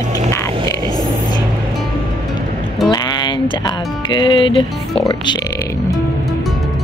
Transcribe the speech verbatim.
at this. Land of good fortune.